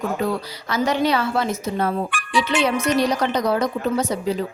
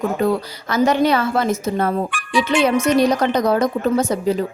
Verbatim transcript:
చేసుకుంటూ అందరినీ ఆహ్వానిస్తున్నాము. ఇట్లు ఎంసీ నీలకంఠ గౌడ కుటుంబ సభ్యులు.